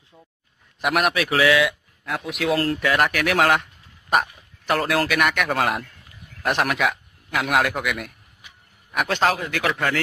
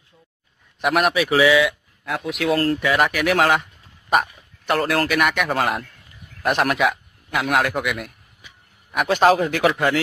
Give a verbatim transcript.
Sampeyan ape golek ngapusi wong daerah kene malah tak celukne wong kene akeh lho malahan. Lah sampeyan gak nganu ngalih kok kene. Aku wis tau dadi korbani